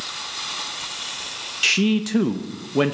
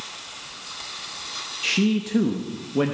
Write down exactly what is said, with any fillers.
She, too, when